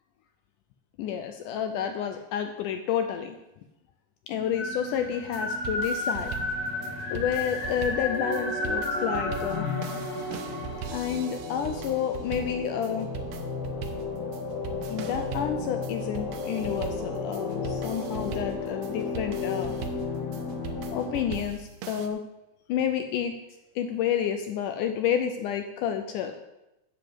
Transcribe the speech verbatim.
Yes, uh, that was agreed totally. Every society has to decide where uh, that balance looks like, uh, and also maybe uh, the answer isn't universal. Uh, somehow that uh, different uh, opinions. Uh, maybe it it varies, but it varies by culture.